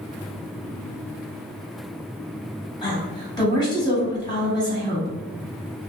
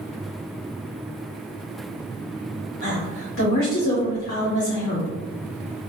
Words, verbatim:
Well, the worst is over with all of us, I hope.